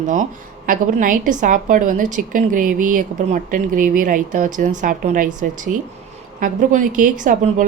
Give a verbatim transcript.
இருந்தோம். அதுக்கப்புறம் நைட்டு சாப்பாடு வந்து சிக்கன் கிரேவி, அதுக்கப்புறம் மட்டன் கிரேவி, ரைத்தா வச்சு தான் சாப்பிட்டோம், ரைஸ் வச்சு. அதுக்கப்புறம் கொஞ்சம் கேக் சாப்பிடணும் போல்